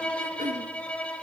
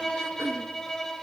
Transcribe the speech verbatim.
(no speech)